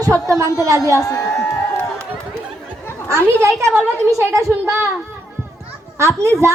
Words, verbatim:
শর্ত মানতে রাজি আছি। আমি যেটা বলবো তুমি সেটা শুনবা। আপনি